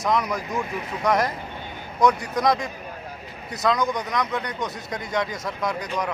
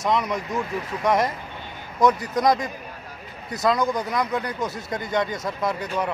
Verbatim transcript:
किसान मजदूर जुट चुका है और जितना भी किसानों को बदनाम करने की कोशिश करी जा रही है सरकार के द्वारा,